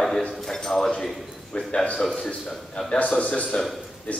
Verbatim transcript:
ideas and technology with Dassault Systèmes. Now, Dassault Systèmes is